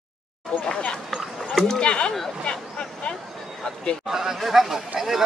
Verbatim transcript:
Dạ. Dạ. Dạ.